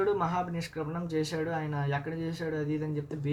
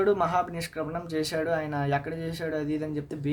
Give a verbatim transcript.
మహానిష్క్రమణం చేశాడు, ఆయన ఎక్కడ చేశాడు అది ఇది అని చెప్తే